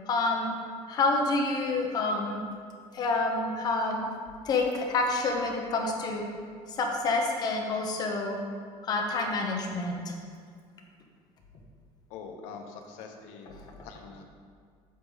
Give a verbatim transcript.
Um, how do you um, um, um, take action when it comes to success and also uh, time management? Oh, um, success in time